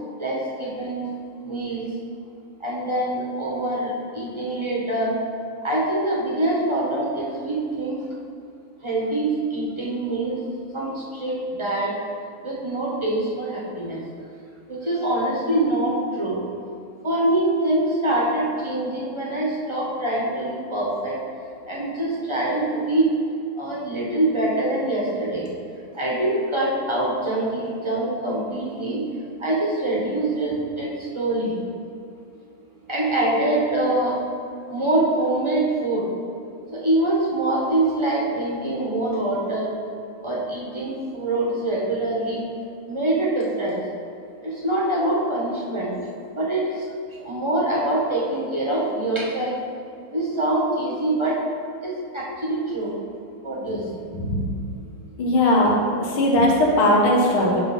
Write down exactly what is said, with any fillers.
like skipping meals and then overeating later. I think the biggest problem is we think healthy eating means some strict diet with no taste for happiness, which is honestly not true. For me, things started changing when I stopped trying to be perfect and just trying to be a little better than yesterday. I didn't cut out junky junk completely. I just reduced it, it slowly and added uh, more homemade food. So even small things like drinking more water or eating fruits regularly made a difference. It's not about punishment, but it's more about taking care of yourself. This sounds cheesy, but it's actually true. What do you say? Yeah, see, that's the part I struggle.